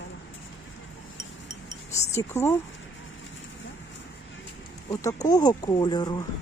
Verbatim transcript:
Стекло отакого кольору.